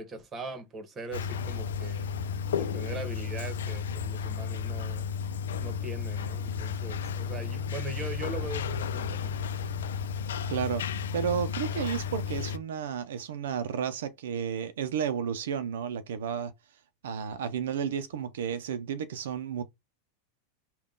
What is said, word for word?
rechazaban por ser así como que por tener habilidades que pues, los humanos no, no tienen, ¿no? Entonces, o sea, yo, bueno, yo, yo lo veo. Claro, pero creo que ahí es porque es una, es una raza que es la evolución, ¿no? La que va a, a final del día es como que se entiende que son